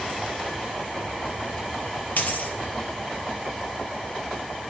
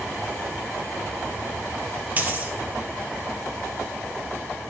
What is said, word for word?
(no speech)